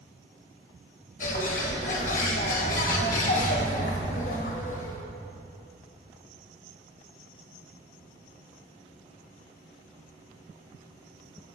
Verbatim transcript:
(no speech)